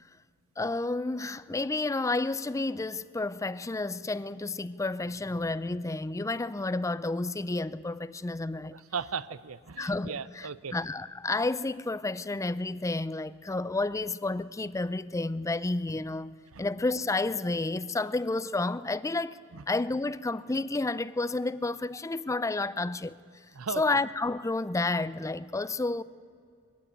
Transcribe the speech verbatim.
Um, maybe, you know, I used to be this perfectionist, tending to seek perfection over everything. You might have heard about the O C D and the perfectionism, right? Yeah, So, yeah, uh, okay. I seek perfection in everything, like uh, always want to keep everything very, you know, in a precise way. If something goes wrong, I'll be like, I'll do it completely one hundred percent with perfection. If not, I'll not touch it. So Okay. I've outgrown that. Like, also,